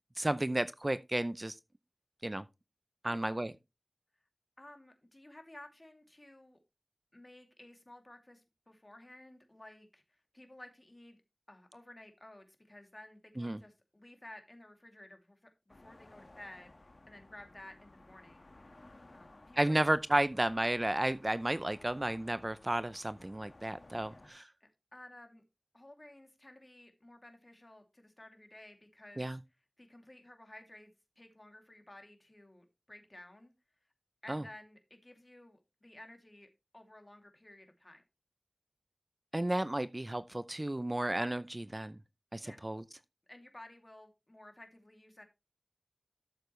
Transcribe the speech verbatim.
Something that's quick and just, you know, on my way. Um, do you have the option to make a small breakfast beforehand? Like, people like to eat uh, overnight oats because then they can Mhm. just leave that in the refrigerator before, before they go to bed and then grab that in the morning. Um, people I've like to, never tried them. I I I might like them. I never thought of something like that, though. yeah. uh, And um, whole grains tend to be more beneficial to the start of your day because Yeah. the complete carbohydrates take longer for your body to break down, and Oh, then it gives you the energy over a longer period of time. and that might be helpful too, more energy then, I Yeah, suppose. and your body will more effectively use that.